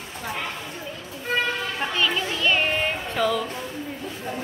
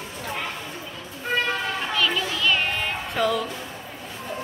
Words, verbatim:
Happy New Year! So,